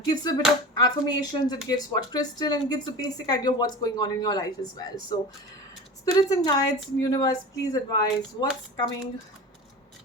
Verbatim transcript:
gives a bit of affirmations, it gives what crystal, and gives a basic idea of what's going on in your life as well. So spirits and guides, universe, please advise what's coming